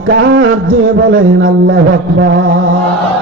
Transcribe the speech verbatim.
কাঁদ দিয়ে বলেন আল্লাহু আকবার।